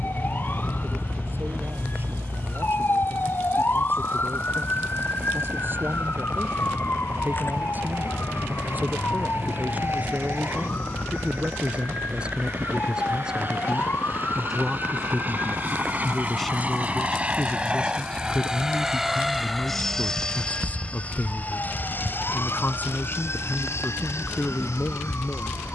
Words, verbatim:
Swam into the ocean, taken on its name, so that her occupation was verily gone. It would represent, as connected with his past attitude, a drop of dignity, under the shadow of which his existence could only become the most grotesque of failures. And the consummation depended for him clearly more and more